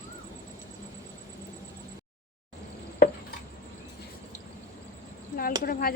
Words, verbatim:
লাল করে ভাজা